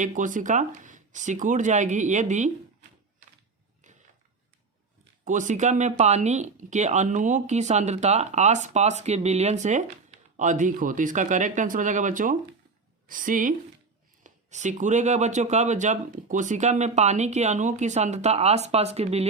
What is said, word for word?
एक कोशिका सिकुड़ जाएगी यदि कोशिका में पानी के अणुओं की सांद्रता आसपास के विलयन से अधिक हो। तो इसका करेक्ट आंसर हो जाएगा बच्चों सी, सिकुड़ेगा बच्चों कब, जब कोशिका में पानी के अणुओं की सांद्रता आसपास के विलयन